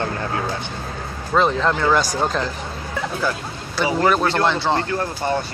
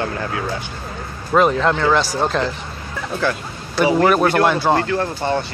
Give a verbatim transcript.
I'm gonna have you arrested. Really? You have me arrested? Okay. Okay. Like, so where, we, where's we the line a, drawn? We do have a policy.